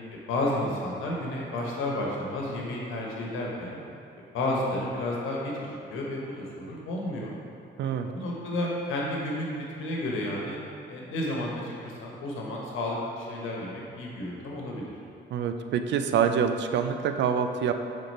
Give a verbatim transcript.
Şimdi bazı insanlar güne başlar başlamaz yemeği tercih ederken e, bazıları biraz daha geç çıkıyor ve bu da sorun olmuyor. E, Evet. bu noktada kendi günlük ritmine göre yani e, ne zaman acıkırsan o zaman sağlıklı şeyler yemek iyi bir yöntem olabilir. Evet. Peki sadece alışkanlıkla kahvaltı